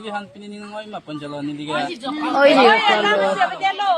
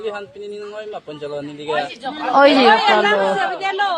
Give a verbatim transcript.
Han pinininong ay mapanjalo ni Liga. Oy,